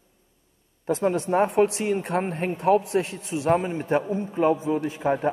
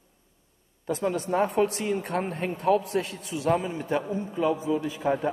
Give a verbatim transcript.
Dass man das nachvollziehen kann, hängt hauptsächlich zusammen mit der Unglaubwürdigkeit der